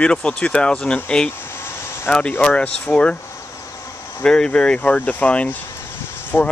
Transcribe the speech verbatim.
Beautiful two thousand eight Audi R S four. Very, very hard to find.